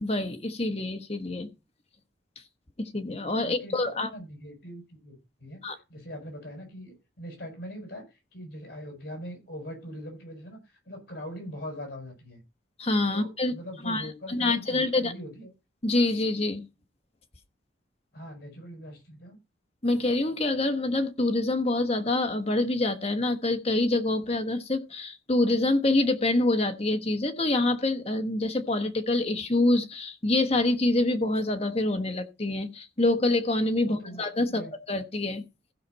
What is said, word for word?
वही इसीलिए इसीलिए इसीलिए और एक तो इसमें ना आप। निगेटिव चीजें होती है, हाँ। जैसे आपने बताया ना कि स्टार्ट मैंने ही बताया कि जैसे अयोध्या में ओवर टूरिज्म की वजह से ना मतलब क्राउडिंग बहुत ज्यादा हो जाती है, हाँ तो फिर मतलब जो हमारा लोकल्स हैं उनको नेचुरल। दिक्कत भी होती है। जी जी जी। हाँ, नेचुरल डिजास्टर क्या? मैं कह रही हूँ कि अगर मतलब टूरिज्म बहुत ज्यादा बढ़ भी जाता है ना, अगर कई जगहों पे अगर सिर्फ टूरिज्म पे ही डिपेंड हो जाती है चीजें, तो यहाँ पे अ, जैसे पॉलिटिकल इश्यूज, ये सारी चीजें भी बहुत ज्यादा फिर होने लगती हैं। लोकल इकोनॉमी वो तो बहुत वो ज्यादा सफर करती है।